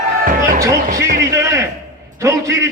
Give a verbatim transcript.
정치인이 전에 정치인이